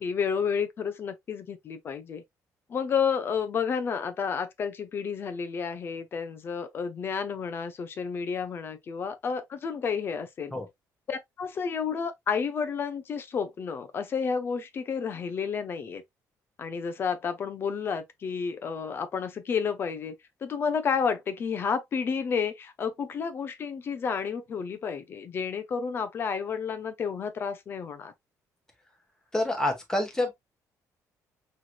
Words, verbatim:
ही वेळोवेळी खरंच नक्कीच घेतली पाहिजे. मग अ, बघा ना, आता आजकालची पिढी झालेली आहे. त्यांचं अ, ज्ञान म्हणा, सोशल मीडिया म्हणा किंवा अ, अजून काही हे असेल. हो. त्यांना असं एवढं आई-वडिलांचे स्वप्न अशा ह्या गोष्टी काही राहिलेल्या नाहीयेत. आणि जसं आता आपण बोललात, की अ, आपण असं केलं पाहिजे. तर तुम्हाला काय वाटतं, की ह्या पिढीने अ, कुठल्या गोष्टींची जाणीव ठेवली पाहिजे, जेणेकरून आपल्या आई-वडिलांना तेवढा त्रास नाही होणार? तर आजकालच्या